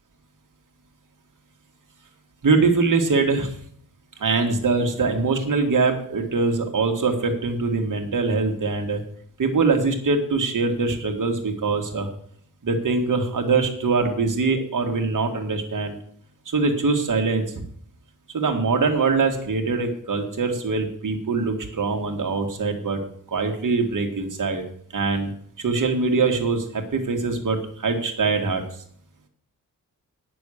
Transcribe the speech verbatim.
Beautifully said. And there's the emotional gap. It is also affecting to the mental health, and uh, people hesitate to share their struggles because uh, they think uh, others too are busy or will not understand. So they choose silence. So the modern world has created a cultures where people look strong on the outside but quietly break inside. And social media shows happy faces but hides tired hearts.